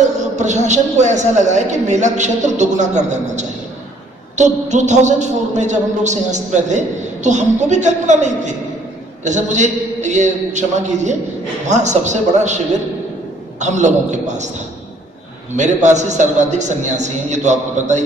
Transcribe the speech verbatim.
प्रशासन को ऐसा लगा है कि मेला क्षेत्र दुगना कर देना चाहिए। तो दो हज़ार चार में जब हम लोग सिंहस्थ में थे तो हमको भी कल्पना नहीं थी। जैसे मुझे ये क्षमा कीजिए, वहां सबसे बड़ा शिविर हम लोगों के पास था, मेरे पास ही सर्वाधिक सन्यासी हैं, ये तो आपको पता ही।